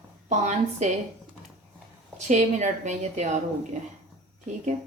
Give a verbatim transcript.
पाँच से छः मिनट में ये तैयार हो गया है। ठीक है,